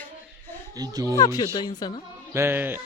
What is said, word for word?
Ne yapıyor dayın sana? Ve